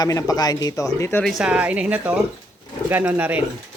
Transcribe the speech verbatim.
Kami ng pagkain dito. Dito rin sa inahin na to, ganon na rin.